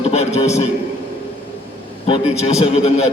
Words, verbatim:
ఏర్పాటు చేసి పోటీ చేసే విధంగా